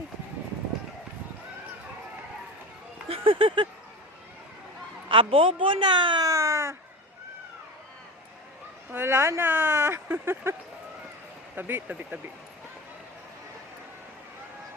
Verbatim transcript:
Abobo na. Wala na. Tabi, tabi, tabi.